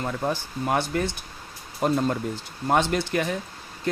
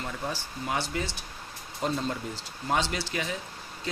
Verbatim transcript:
हमारे पास मास बेस्ड और number based. मास based क्या है कि